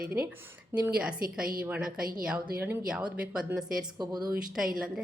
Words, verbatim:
ಇದ್ದೀನಿ. ನಿಮಗೆ ಹಸಿಕಾಯಿ ಒಣಕಾಯಿ ಯಾವುದು ಇಲ್ಲ, ನಿಮ್ಗೆ ಯಾವ್ದು ಬೇಕೋ ಅದನ್ನು ಸೇರಿಸ್ಕೋಬೋದು. ಇಷ್ಟ ಇಲ್ಲಾಂದರೆ